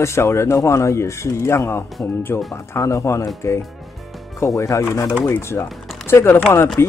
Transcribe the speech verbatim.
小人的话呢也是一样啊，我们就把它的话呢给扣回它原来的位置啊。这个的话呢比